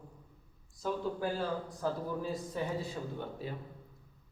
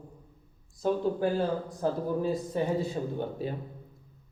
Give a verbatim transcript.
ਸਭ ਤੋਂ ਪਹਿਲਾਂ ਸਤਿਗੁਰ ਨੇ ਸਹਿਜ ਸ਼ਬਦ ਵਰਤਿਆ।